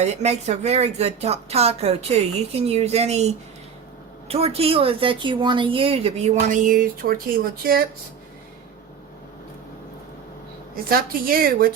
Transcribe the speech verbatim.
It makes a very good ta taco too. You can use any tortillas that you want to use. If you want to use tortilla chips, it's up to you. Which